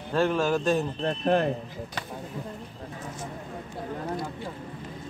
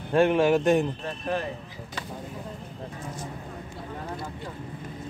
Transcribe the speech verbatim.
देख ले देख